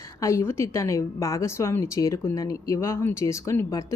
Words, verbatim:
ఆ యువతి తన భాగస్వామిని చేరుకుందని, వివాహం చేసుకొని భర్త